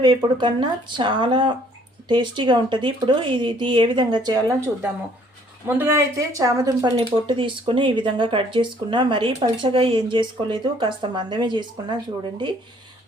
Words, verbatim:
వేపుడు కన్నా చాలా టేస్టీగా ఉంటుంది. ఇప్పుడు ఇది ఇది ఏ విధంగా చేయాలో చూద్దాము. ముందుగా అయితే చామదుంపల్ని పొట్టు తీసుకుని ఈ విధంగా కట్ చేసుకున్నా. మరీ పల్చగా ఏం చేసుకోలేదు, కాస్త మందమే చేసుకున్నా. చూడండి